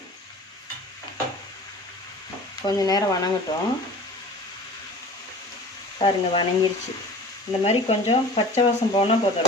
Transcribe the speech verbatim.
கொஞ்சம் நேரம் வணங்கட்டும். பாருங்க வணங்கிருச்சு. இந்த மாதிரி கொஞ்சம் பச்சை வாசம் போனால் போதும்.